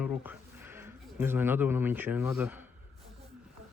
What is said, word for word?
урок. Не знаю, надо воно мені чи не надо.